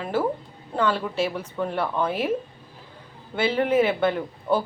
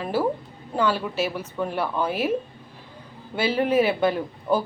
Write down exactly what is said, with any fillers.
నాలుగు టేబుల్ స్పూన్ల ఆయిల్, వెల్లుల్లి రెబ్బలు ఒక